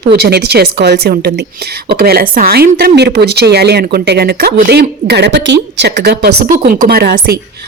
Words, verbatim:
పూజ అనేది చేసుకోవాల్సి ఉంటుంది. ఒకవేళ సాయంత్రం మీరు పూజ చేయాలి అనుకుంటే గనుక ఉదయం గడపకి చక్కగా పసుపు కుంకుమ రాసి